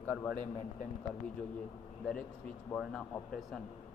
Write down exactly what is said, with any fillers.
વડે મેન્ટેન કરવી જોઈએ. દરેક સ્વિચ બોર્ડના ઓપરેશન